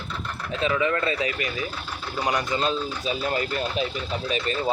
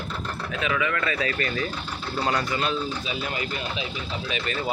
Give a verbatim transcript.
అయితే రోటోవేటర్ అయితే అయిపోయింది. ఇప్పుడు మనం జొన్నలు జల్లం అయిపోయింది, అంతా అయిపోయింది, కంప్లీట్ అయిపోయింది.